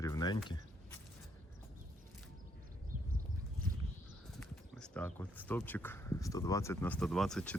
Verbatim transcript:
рівненькі. Ось так от стовпчик сто двадцять на сто двадцять